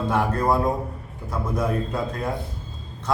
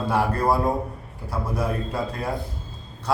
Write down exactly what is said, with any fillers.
આગેવાનો તથા બધા એકઠા થયા।